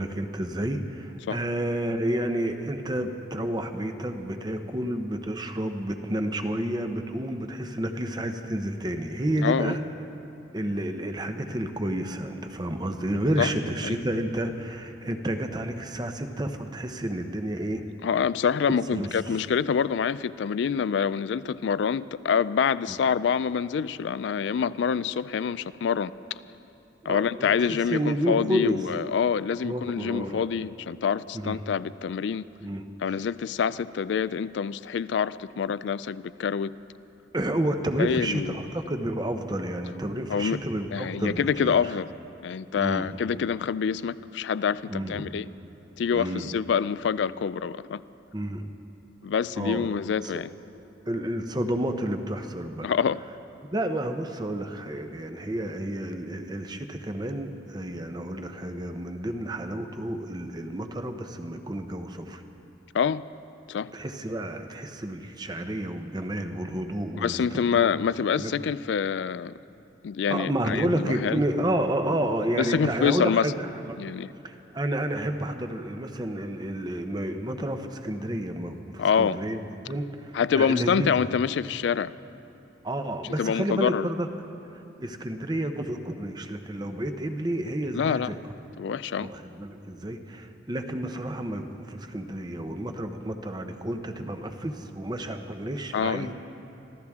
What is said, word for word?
لك أنت إزاي؟ صح. آآ يعني أنت بتروّح بيتك، بتاكل، بتشرب، بتنام شوية، بتقوم، بتحس إنك لسه عايز تنزل تاني، هي آه، دي بقى آه. ال ال الحاجات الكويسة، أنت فاهم قصدي؟ غير صح، الشتا، صح. الشتا أنت أنت جات عليك الساعة ستة فبتحس إن الدنيا إيه، هو أنا بصراحة لمّا لسه كنت كانت نُص مشكلتها برضه معايا في التمرين لمّا لو نزلت اتمرّنت آآ بعد الساعة أربعة ما بانزلش، لأ أنا يا إمّا هاتمرّن الصبح يا إمّا مش هاتمرّن. أولًا أنت آه، عايز الgym بتحس إن يكون اليوم فاضي و خلص. آه، لازم آه، يكون الgym آه. فاضي عشان تعرف تستمتع إمم. بالتمرين، لو إمم. نزلت الساعة ستة ديّة أنت مستحيل تعرف تتمرّن، تلاقي نفسك بتكروت. هو التمرين في فهي الشتا ال أعتقد بيبقى أفضل يعني، التمرين في هو م الشتا بيبقى هي أفضل كده، كده بكتير. أفضل، يعني أنت إمم. كده، كده مخبّي جسمك، ما فيش حد عارف أنت بتعمل إيه، إمم. تيجي بقى في الصيف بقى إمم. المفاجأة الكبرى بقى، فاهم؟ إمم. بس دي آه، مميزاته الص يعني. ال الصدمات اللي بتحصل بقى. آه. لأ ما هو بُص هاقول لك حاجة، يعني هي هي ال ال الشتا كمان آآ يعني هاقول لك حاجة، من ضمن حلاوته ال المطرة بس أمّا يكون الجو صافي. آه، صح. تحس بقى تحس بالشعرية والجمال والهدوء بس أنت ما والاستقرار ما تبقاش والحاجات ساكن دي. في آه، يعني ما أنا باقول لك يكون آه، آه، آه، آه، ناس يعني ساكن في تع هاقول فيصل لك مثلًا، حاجة، يعني أنا أنا أحب أحضر مثلًا ال ال الم المطرة في إسكندرية، أمّا أكون في آه، إسكندرية بتكون هتبقى آآ مستمتع وأنت لذيذة. ماشي في الشارع، مش آه، بس هتبقى خلّي بالك متضرر. برضك إسكندرية جزء كورنيش، لكن لو بقيت قبلي هي لا، زيها زي لأ، القاهرة، هتبقى وحشة أوي. واخد بالك إزاي؟ لكن بصراحة أمّا يكون في إسكندرية والمطرة بتمطّر عليك وأنت تبقى مقفّز وماشي على الكورنيش آه. عايش